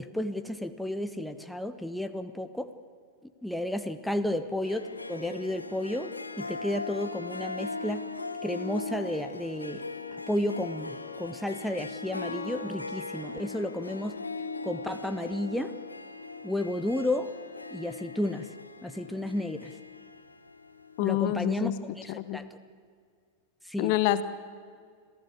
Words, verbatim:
Después le echas el pollo deshilachado que hierva un poco, le agregas el caldo de pollo donde ha hervido el pollo y te queda todo como una mezcla cremosa de, de pollo con, con salsa de ají amarillo, riquísimo. Eso lo comemos con papa amarilla, huevo duro y aceitunas, aceitunas negras. Lo oh, acompañamos con ese plato. Sí. Bueno, las